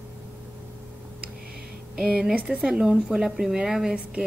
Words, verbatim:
En este salón fue la primera vez que